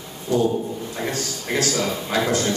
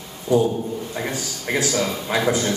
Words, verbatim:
Well, I guess I guess uh, my question is,